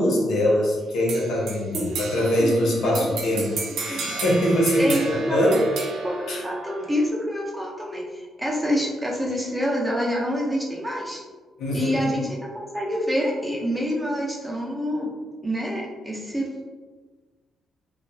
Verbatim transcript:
Duas delas, que ainda tá vindo através do espaço-tempo, e você fica: "Hã?". Exatamente, concordo exato isso que eu ia falar também. Essas essas estrelas, elas já não existem mais. E a Uhum. gente ainda consegue ver, e mesmo elas estando, né, esse